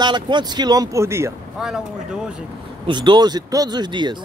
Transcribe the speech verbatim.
pedala quantos quilômetros por dia? Olha, uns doze. Uns doze, todos os dias?